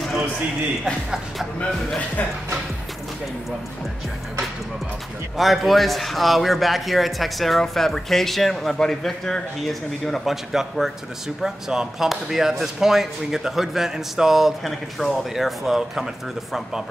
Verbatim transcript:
No C D. Remember that. All right, boys, uh, we are back here at Texaero Fabrication with my buddy Victor. He is going to be doing a bunch of duct work to the Supra. So I'm pumped to be at this point. We can get the hood vent installed, kind of control all the airflow coming through the front bumper.